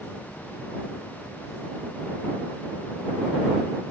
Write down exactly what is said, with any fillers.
(no speech)